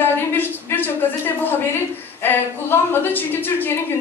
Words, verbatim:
Bir birçok gazete bu haberi e, kullanmadı çünkü Türkiye'nin